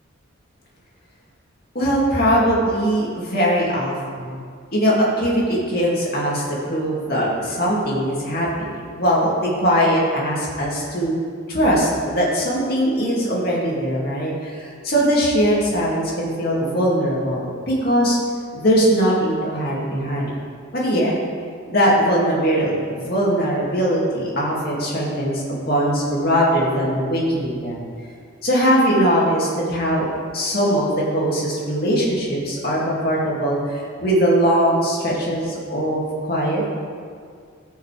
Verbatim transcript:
Well, probably very often. You know, activity gives us the proof that something is happening, while the quiet asks us to trust that something is already there, right? So the shared silence can feel vulnerable because there's nothing to hide behind. But yet, that vulnerability, vulnerability often strengthens bonds rather than weakening them. So have you noticed that how some of the closest relationships are comfortable with the long stretches of quiet?